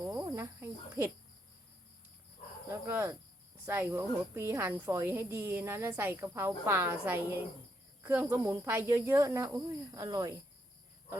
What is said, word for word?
โอ้นะให้เผ็ดแล้วก็ใส่หัวหัวปีหั่นฝอยให้ดีนะแล้วใส่กะเพราป่าใส่เครื่องสมุนไพรเยอะๆนะโอ้ยอร่อย